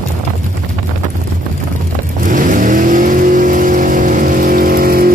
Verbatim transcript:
(no speech)